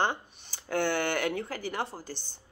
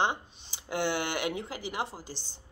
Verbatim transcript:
uh, and you had enough of this.